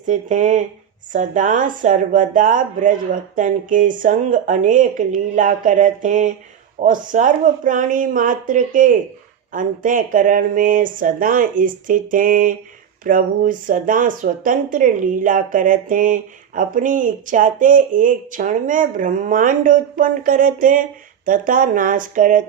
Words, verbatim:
स्थित हैं। सदा सर्वदा ब्रज भक्तन के संग अनेक लीला करत हैं और सर्व प्राणी मात्र के अंतःकरण में सदा स्थित हैं। प्रभु सदा स्वतंत्र लीला करत हैं। अपनी इच्छा ते एक क्षण में ब्रह्मांड उत्पन्न करत हैं तथा नाश करत